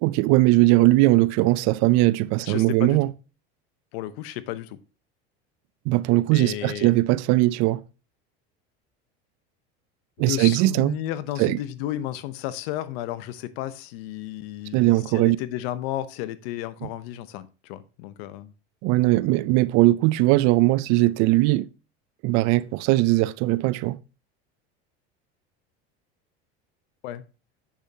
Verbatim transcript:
OK, ouais, mais je veux dire, lui, en l'occurrence, sa famille a dû passer un Je sais mauvais pas du tout. moment. Pour le coup, je sais pas du tout. Bah, pour le coup, j'espère qu'il Mais avait pas de famille, tu vois? Et de ça existe, hein. souvenir, dans Ça une des e vidéos, il mentionne sa sœur, mais alors je sais pas Elle est si en si elle Corée du était déjà morte, si elle était encore en vie, j'en sais rien, tu vois? Donc heu Ouais, non, mais mais mais pour le coup, tu vois, genre, moi, si j'étais lui, bah, rien que pour ça, je déserterais pas, tu vois? Ouais.